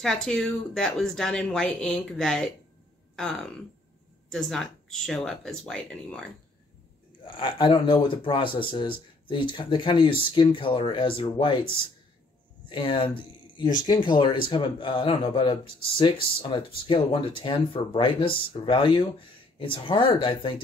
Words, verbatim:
tattoo that was done in white ink that um, does not show up as white anymore. I, I don't know what the process is. They, they kind of use skin color as their whites, and your skin color is kind of, uh, I don't know, about a six on a scale of one to ten for brightness or value. It's hard, I think,